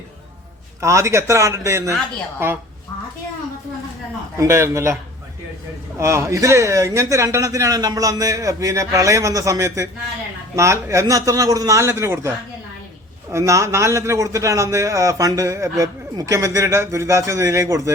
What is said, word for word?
ആദ്യം എത്ര ആടുണ്ടായിരുന്നു? ഉണ്ടായിരുന്നല്ലേ? ആ ഇതില് ഇങ്ങനത്തെ രണ്ടെണ്ണത്തിനാണ് നമ്മൾ അന്ന് പിന്നെ പ്രളയം വന്ന സമയത്ത് നാല് എന്ന് എത്ര കൊടുത്തു? നാലെണ്ണത്തിന് കൊടുത്തോ? നാലെണ്ണത്തിന് കൊടുത്തിട്ടാണ് അന്ന് ഫണ്ട് മുഖ്യമന്ത്രിയുടെ ദുരിതാശ്വാസ നിധിയിലേക്ക് കൊടുത്തത്.